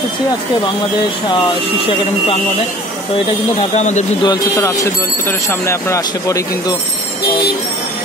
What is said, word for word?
আজকে বাংলাদেশ শিশু একাডেমি প্রাঙ্গণে। তো এটা কিন্তু ঢাকা আমাদের যে দোয়েল চত্বর আছে, দোয়েল চত্বরের সামনে আপনারা আসলে পরে কিন্তু